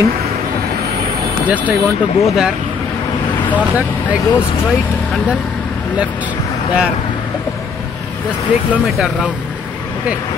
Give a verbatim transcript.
Just I want to go there. For that I go straight and then left there. Just three kilometer round. Okay.